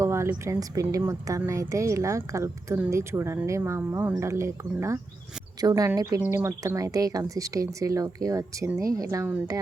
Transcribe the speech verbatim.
కలుపుకోవాలి ఫ్రెండ్స్. పిండి మొత్తాన్ని అయితే ఇలా కలుపుతుంది చూడండి మా అమ్మ ఉండలు లేకుండా. చూడండి పిండి మొత్తం అయితే ఈ కన్సిస్టెన్సీలోకి వచ్చింది. ఇలా ఉంటే